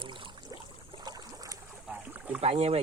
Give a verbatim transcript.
กินปลาเงี้ยไป